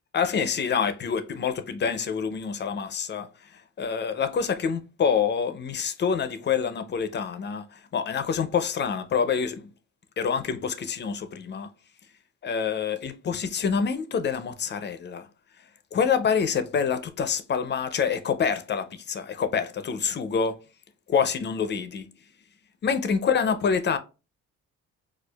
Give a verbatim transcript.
Alla fine sì, no, è più, è più- molto più densa e voluminosa la massa. Eh, la cosa che un po' mi stona di quella napoletana, boh, è una cosa un po' strana, però vabbè, io ero anche un po' schizzinoso prima, eh, il posizionamento della mozzarella. Quella barese è bella tutta spalmata, cioè è coperta la pizza, è coperta, tu il sugo quasi non lo vedi. Mentre in quella napoletana